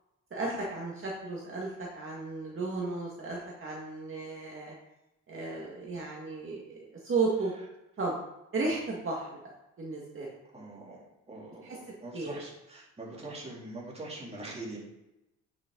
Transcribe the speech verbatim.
سألتك عن شكله، سألتك عن لونه، سألتك عن آآ يعني صوته، طَب ريحة البحر بقى بالنسبة لك، آه، آه، آه، بتحس ما بإيه؟ بتروحش ما بتروحش ما بتروحش من مناخيري.